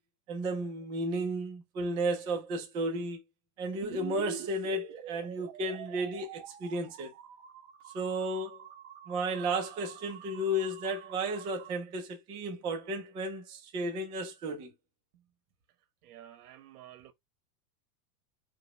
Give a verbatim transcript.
and the meaningfulness of the story, and you immerse in it and you can really experience it. So, my last question to you is that why is authenticity important when sharing a story? Yeah, I'm uh, look.